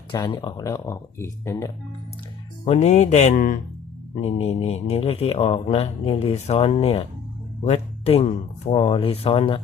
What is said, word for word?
จานนี้ออกแล้วออกอีกนั่นเนี่ยวันนี้เด่นนี่นี่นี่นี่เลขที่ออกนะนี่รีซอนเนี่ย waiting for reason นะ